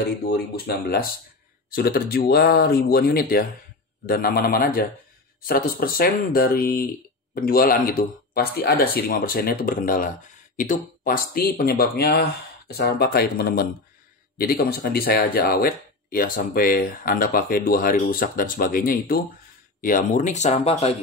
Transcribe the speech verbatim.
dari dua ribu sembilan belas sudah terjual ribuan unit ya, dan aman-aman aja. seratus persen dari penjualan gitu, pasti ada sih lima persennya itu berkendala. Itu pasti penyebabnya kesalahan pakai teman-teman. Jadi kalau misalkan di saya aja awet, ya sampai Anda pakai dua hari rusak dan sebagainya, itu ya murni kesalahan pakai.